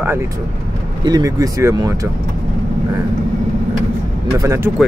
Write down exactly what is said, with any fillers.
Ali tu ili miguu isiwe moto. Nimefanya tu kwa